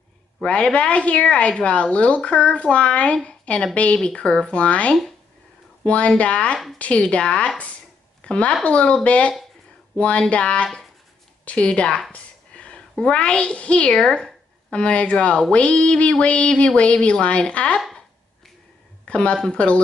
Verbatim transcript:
Right about here, I draw a little curved line and a baby curved line. One dot, two dots. Come up a little bit, one dot, two dots. Right here, I'm going to draw a wavy, wavy, wavy line up. Come up and put a little